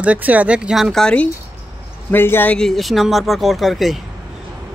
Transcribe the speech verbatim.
अधिक से अधिक जानकारी मिल जाएगी इस नंबर पर कॉल करके।